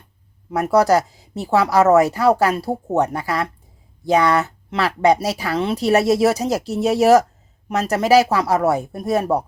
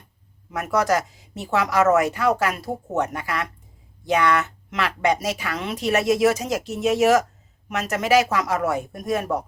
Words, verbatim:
มันก็จะมีความอร่อยเท่ากันทุกขวดนะคะอย่าหมักแบบในถังทีละเยอะๆฉันอยากกินเยอะๆมันจะไม่ได้ความอร่อยเพื่อนๆบอก